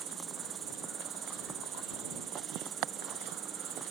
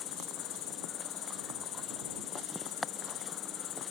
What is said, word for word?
(no speech)